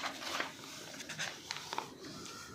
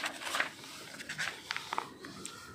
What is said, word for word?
(no speech)